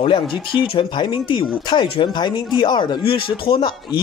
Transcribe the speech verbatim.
量级踢拳排名第五、泰拳排名第二的约什托纳。